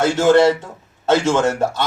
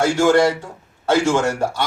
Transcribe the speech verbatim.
ಐದೂವರೆ ಆಯಿತು, ಐದೂವರೆಯಿಂದ